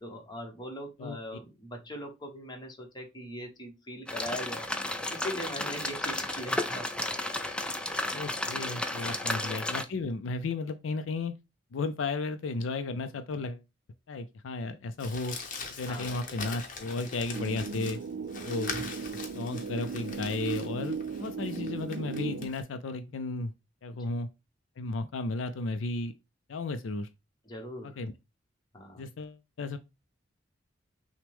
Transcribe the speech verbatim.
तो और वो लोग ओके। अ, बच्चों लोग को भी मैंने सोचा कि ये चीज़ फ़ील कराया जाए, इसीलिए मैंने ये चीज़ किया था। ओके, ओके, समझ गया। काफ़ी मैं भी मतलब कहीं न कहीं बोनफायर वगैरह तो एन्जॉय करना चाहता हूँ, लगता है कि हाँ यार, ऐसा हो, कहीं न कहीं वहाँ पे नाच हो और क्या है कि बढ़िया से वो सॉन्ग्स वगैरह कोई गाए और बहुत सारी चीज़ें मतलब मैं भी जीना चाहता हूँ, लेकिन क्या जी, कहूँ, कहीं मौका मिला तो मैं भी जाऊँगा ज़रूर, ज़रूर। वाक़ई में। हाँ, जिस तरह से